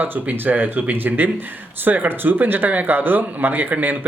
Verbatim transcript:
చూపించే చూపించింది. సో ఇక్కడ చూపించడమే కాదు, మనకి ఇక్కడ నేను